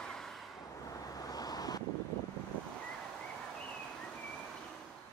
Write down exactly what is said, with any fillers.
(no speech)